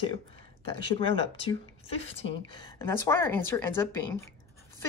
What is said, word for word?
two. That should round up to fifteen. And that's why our answer ends up being